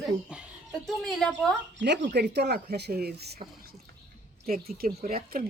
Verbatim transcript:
তো তুমি লেপো লেপু করি তোলা খুশি দেখছি কেম করে একটা